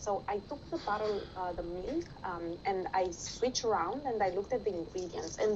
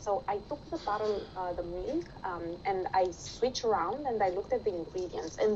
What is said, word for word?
So I took the bottle, uh, the milk, um, and I switched around and I looked at the ingredients. And